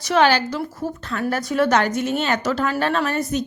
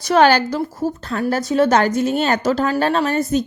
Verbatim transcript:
আর একদম খুব ঠান্ডা ছিল দার্জিলিংয়ে, এত ঠান্ডা না মানে